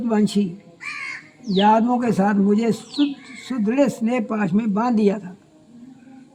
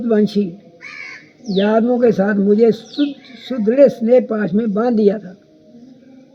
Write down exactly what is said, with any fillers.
वंशी यादवों के साथ मुझे सुदृढ़ स्नेह पाश में बांध दिया था।